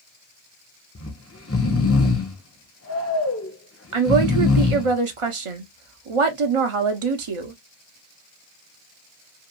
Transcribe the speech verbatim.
I'm going to repeat your brother's question. What did Norhala do to you?